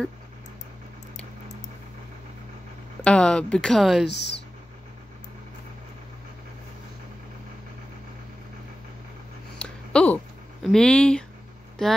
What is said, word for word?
Uh, because oh, me